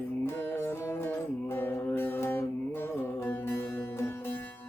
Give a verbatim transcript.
Amen.